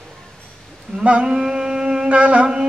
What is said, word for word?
मंगलम